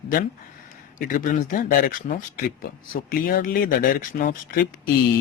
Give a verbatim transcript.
then it represents the direction of strip. So clearly the direction of strip is